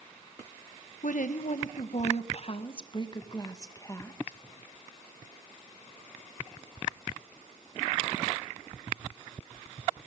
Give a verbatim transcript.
Would anyone of the royal palace break a glass cat?